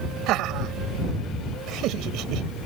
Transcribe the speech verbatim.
(no speech)